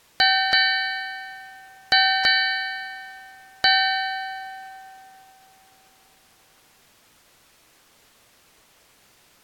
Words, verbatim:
(no speech)